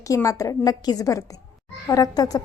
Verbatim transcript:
की मात्र नक्कीच भरते. रक्ताचं